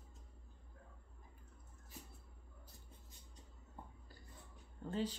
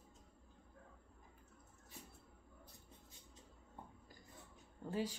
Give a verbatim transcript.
At least